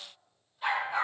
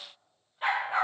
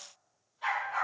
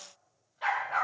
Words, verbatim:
(no speech)